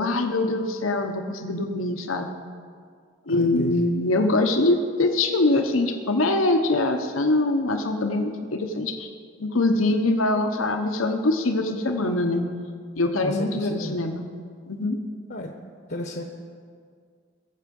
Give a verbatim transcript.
ai meu Deus do céu, não vou conseguir dormir, sabe? E eu gosto de, desses filmes assim, de comédia, ação, ação também muito interessante. Inclusive vai lançar a Missão Impossível essa semana, né? E eu quero Missão muito ver no Impossível. cinema. Uhum. Ah, é interessante.